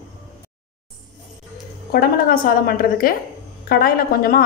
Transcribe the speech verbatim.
குடமிளகா சாதம் பண்ணுறதுக்கு கடாயில் கொஞ்சமாக